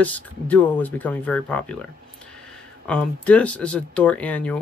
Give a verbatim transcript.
This duo was becoming very popular. Um, this is a Thor annual.